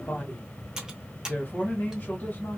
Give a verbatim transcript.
body. Therefore an angel does not